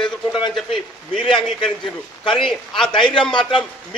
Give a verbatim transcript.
ఎదుర్కొంటారని చెప్పి మీరే అంగీకరించారు. కానీ ఆ ధైర్యం మాత్రం